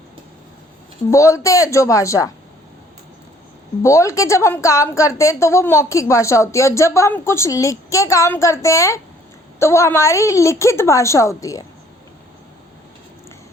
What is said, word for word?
बोलते हैं जो भाषा, बोल के जब हम काम करते हैं तो वो मौखिक भाषा होती है, और जब हम कुछ लिख के काम करते हैं तो वो हमारी लिखित भाषा होती है।